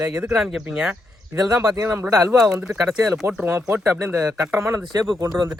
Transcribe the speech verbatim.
எதுக்குறான்னு கேட்பீங்க. இதில் தான் பார்த்தீங்கன்னா நம்மளோட அல்வா வந்துட்டு கடைசியாக அதில் போட்டுருவோம். போட்டு அப்படியே இந்த கட்டரமான அந்த ஷேப்புக்கு கொண்டு வந்துட்டு